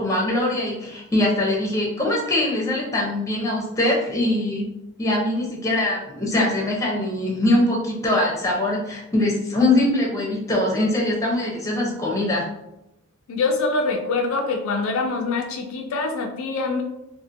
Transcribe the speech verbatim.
como a Gloria y, y hasta le dije, ¿cómo es que le sale tan bien a usted y, y a mí ni siquiera se asemeja ni, ni un poquito al sabor de un simple huevito? En serio, está muy deliciosa su comida. Yo solo recuerdo que cuando éramos más chiquitas, a ti y a mí